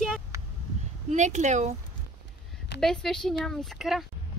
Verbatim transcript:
Не, Клео. Без свещи няма искра.